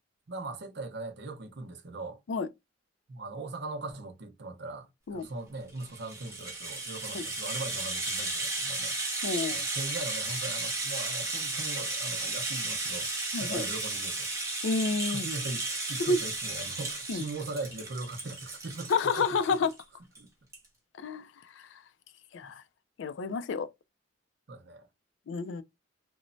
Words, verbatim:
まあまあ、接待兼ねてよく行くんですけど、はい。もうあの、大阪のお菓子持って行ってもらったら、あのはい。そのね、息子さん店長ですけど、喜んでました。今日アルバイトのお金で死んだりとかってもうね、はい。あの、せんえん以内のね、本当にあの、もうあの、本当にあの、安いんですけど、はい。はい。はい。買ったら喜んでくれて。え時ー。々行くときはですね、あの、うん。新大阪駅でそれを買って帰ってくるとか言って、いや、喜びますよ。そうですね。うんうん。